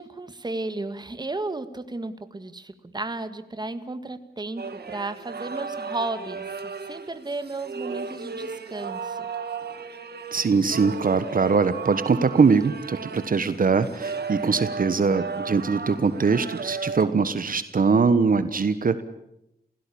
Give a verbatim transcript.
Um conselho, eu tô tendo um pouco de dificuldade para encontrar tempo para fazer meus hobbies, sem perder meus momentos de descanso. Sim, sim, claro, claro. Olha, pode contar comigo, estou aqui para te ajudar e com certeza, diante do teu contexto, se tiver alguma sugestão, uma dica,